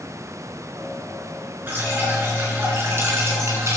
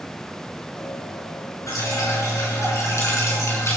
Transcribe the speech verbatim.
(no speech)